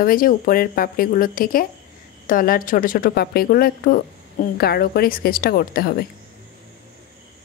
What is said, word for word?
হবে যে উপরের পাপড়িগুলোর থেকে তলার ছোট ছোট পাপড়িগুলো একটু গাঢ় করে স্কেচটা করতে হবে।